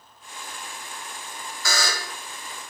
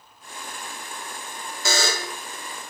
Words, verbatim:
(no speech)